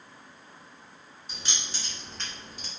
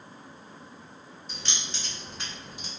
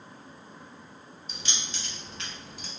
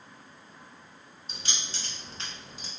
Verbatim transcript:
(no speech)